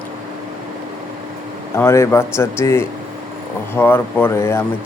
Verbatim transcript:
আমার এই বাচ্চাটি হওয়ার পরে আমি